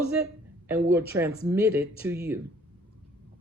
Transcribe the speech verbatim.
it and we'll transmit it to you.